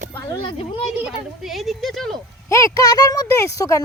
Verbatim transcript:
ভালো লাগছে মনে হয়। এই দিক দিয়ে চলো। হে কাদার মধ্যে এসছো কেন?